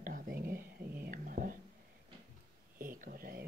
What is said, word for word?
हटा देंगे। ये हमारा एक हो जाएगा।